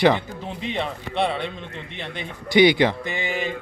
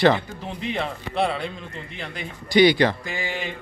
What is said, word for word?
ਅੱਛਾ ਤੇ ਦੋਂਦੀ ਆ, ਘਰ ਵਾਲੇ ਮੈਨੂੰ ਦੋਂਦੀ ਆਂਦੇ ਸੀ। ਠੀਕ ਆ। ਤੇ